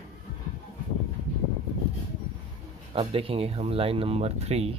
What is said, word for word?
अब देखेंगे हम लाइन नंबर थ्री।